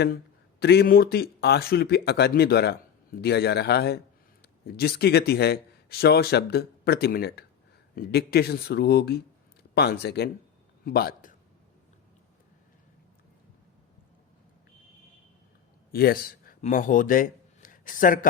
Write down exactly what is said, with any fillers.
त्रिमूर्ति आशुलिपि अकादमी द्वारा दिया जा रहा है, जिसकी गति है सौ शब्द प्रति मिनट। डिक्टेशन शुरू होगी पाँच सेकेंड बाद। यस महोदय, सरकार